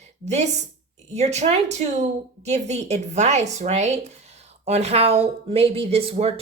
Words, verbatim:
This, you're trying to give the advice, right, on how maybe this worked